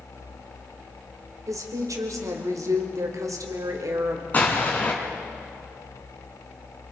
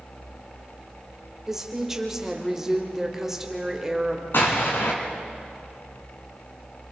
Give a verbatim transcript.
His features had resumed their customary air of